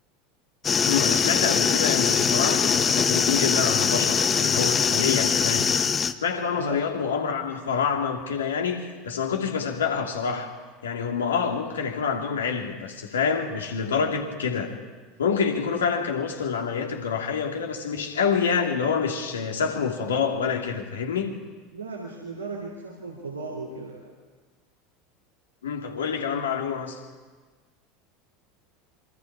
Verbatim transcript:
سمعت بقى نظريات مؤامرة عن الفراعنة وكده يعني، بس ما كنتش باصدقها بصراحة. يعني هم اه ممكن يكون عندهم علم، بس فاهم مش لدرجة كده. ممكن يكونوا فعلا كانوا وصلوا للعمليات الجراحية وكده، بس مش قوي يعني، اللي هو مش سافروا الفضاء ولا كده، فاهمني؟ لا مش لدرجة سفر الفضاء وكده. امم طب قول لي كمان معلومة مثلا.